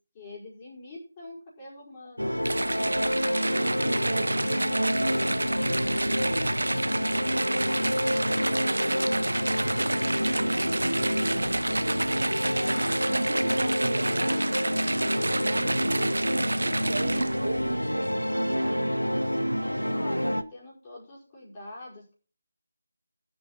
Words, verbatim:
que eles imitam o cabelo humano, sabe? Mas não dá Os sintéticos, né? isso. Dá uma sensação de calor mesmo. Mas isso eu posso molhar? Parece que não lavar, mas não. Se perde um pouco, né? Se você não lavar, né? Olha, tendo todos os cuidados,